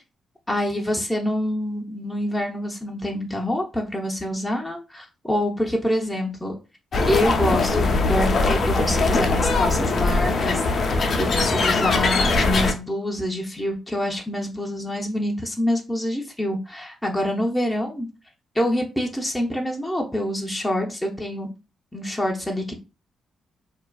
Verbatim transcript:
Aí você não no inverno você não tem muita roupa pra você usar? Ou porque, por exemplo, eu gosto no inverno, eu eu consigo usar minhas calças largas, eu consigo usar minhas blusas de frio, que eu acho que minhas blusas mais bonitas são minhas blusas de frio. Agora no verão, eu repito sempre a mesma roupa, eu uso shorts, eu tenho um shorts ali que